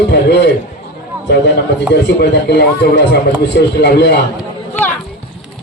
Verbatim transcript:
चौदा नंबरची जर्सी परिधान केल्या चौदा सामने विशेष लावल्या